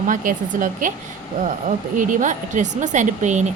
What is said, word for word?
കേസസിലൊക്കെ ഇഡിമ, ട്രിസ്മസ് and pain